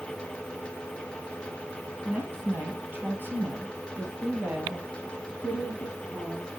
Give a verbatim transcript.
Next night, Fatima, the free veil, fitted on